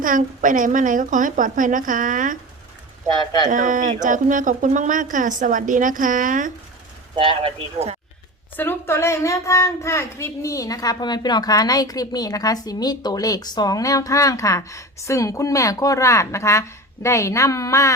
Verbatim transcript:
ทางไปไหนมาไหนก็ขอให้ปลอดภัยนะคะจ้าจ้าจ้าคุณแม่ขอบคุณมากๆค่ะสวัสดีนะคะจ้าสวัสดีลูกสรุปตัวเลขแนวทางค่ะคลิปนี้นะคะพ่อแม่พี่น้องคะในคลิปนี้นะคะสิมีตัวเลขสองแนวทางค่ะซึ่งคุณแม่โคราชนะคะได้นำมา